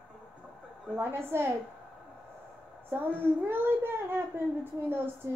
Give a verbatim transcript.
But like I said, something really bad happened between those two.